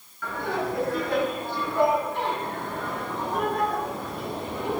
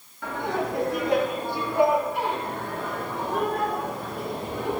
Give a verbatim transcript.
Thank you.